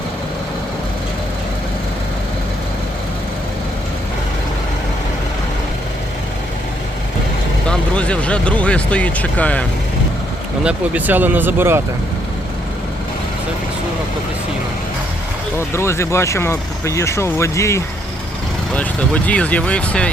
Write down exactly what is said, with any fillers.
Там, друзі, вже другий стоїть, чекає. Мене пообіцяли не забирати. Все фіксуємо професійно. От, друзі, бачимо, підійшов водій. Бачите, водій з'явився.